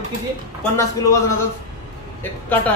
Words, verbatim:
किती पन्नास किलो वजनाचा एक काटा